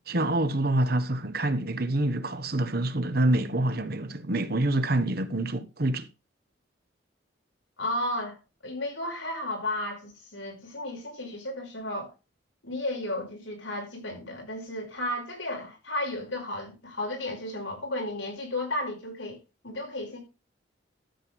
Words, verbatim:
像澳洲的话，它是很看你那个英语考试的分数的，但美国好像没有这个，美国就是看你的工作雇主。哦，美国还好吧？其实，其实你申请学校的时候，你也有就是它基本的，但是它这个它有一个好好的点是什么？不管你年纪多大，你就可以，你都可以申